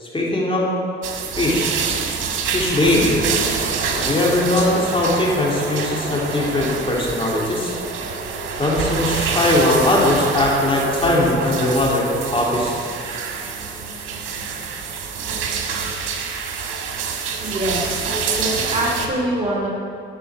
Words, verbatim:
Speaking of fish, fish being, we have noticed how different species have different personalities. Some species shy while others act like tiny underwater puppies. Yes, it's actually one of